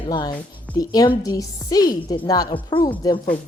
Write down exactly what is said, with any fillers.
line, the M D C did not approve them for